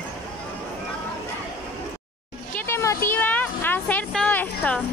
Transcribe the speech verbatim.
¿Qué te motiva a hacer todo esto?